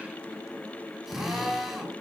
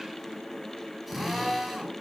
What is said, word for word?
(no speech)